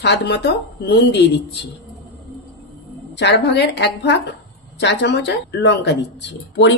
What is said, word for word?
স্বাদ মতো নুন দিয়ে দিচ্ছি, চার ভাগের এক ভাগ চা চামচে লঙ্কা দিচ্ছি।